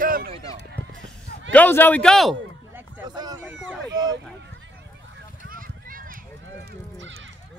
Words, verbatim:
Go, Zoe, go!